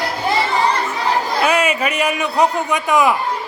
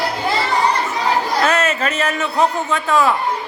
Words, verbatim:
એ ઘડિયાળનું ખોખું ગોતો.